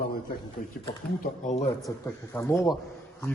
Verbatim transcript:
Техніка типу круто, але це техніка нова.